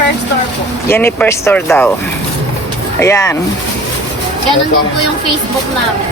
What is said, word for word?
Store po. Jennifer Store daw. Ayan. Ganun din po yung Facebook namin.